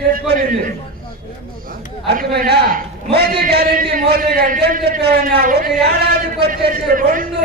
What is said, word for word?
చేసుకోలేదు. అర్థమైనా? Modi guarantee Modi guarantee ఏం చెప్పావన్నా, ఒక ఏడాదికి వచ్చేసి రెండు